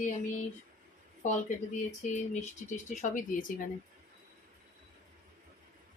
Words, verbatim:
আমি ফল কেটে দিয়েছি, মিষ্টি টিষ্টি সবই দিয়েছি এখানে।